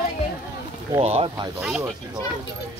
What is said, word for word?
哇！排隊喎，試過。